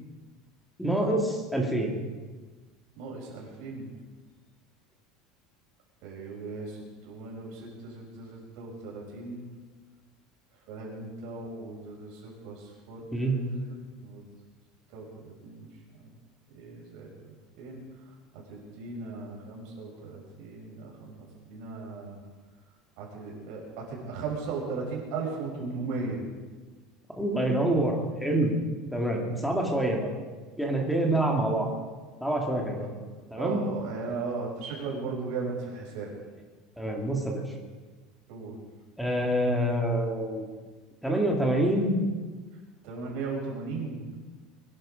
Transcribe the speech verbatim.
ناقص ألفين. ناقص ألفين. أيوة ستمية وستة ستة ستة وتلاتين. فاهم انت وصفر صفار مم. ستة وتلاتين مش عارف ايه زائد ألفين هتدينا خمسة وتلاتين. لا خم... هتدينا هت... هتبقى خمسة وتلاتين ألف وتمنمية. الله ينور، حلو. تمام، صعبة شوية بقى، احنا اتنين بنلعب مع بعض، صعبة شوية كمان. تمام. اه اه انت شكلك برضو جامد في الحساب. تمام، بص يا باشا. قول. آه... تمانية وتمانين. تمانية وتمانين.